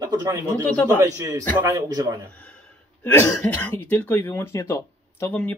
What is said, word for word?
Na podgrzewanie wody no to dodajcie wspomaganie ogrzewania. I tylko i wyłącznie to. To wam nie